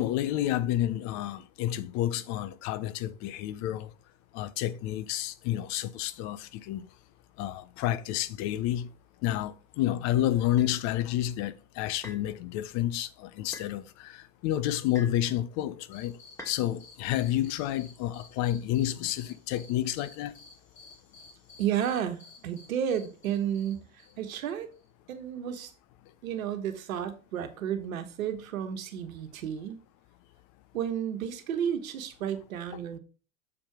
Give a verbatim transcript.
Well, lately, I've been in, um, into books on cognitive behavioral uh, techniques. You know, simple stuff you can uh, practice daily. Now, you know, I love learning strategies that actually make a difference uh, instead of, you know, just motivational quotes, right? So, have you tried uh, applying any specific techniques like that? Yeah, I did. And I tried and was, you know, the thought record method from C B T when basically you just write down your